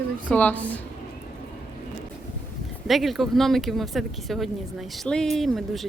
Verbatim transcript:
Клас. Декількох гномиків ми все-таки сьогодні знайшли. Ми дуже